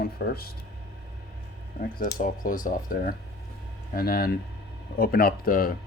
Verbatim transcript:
one first, because right, that's all closed off there, and then open up the